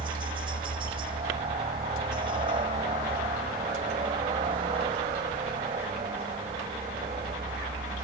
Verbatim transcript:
(no speech)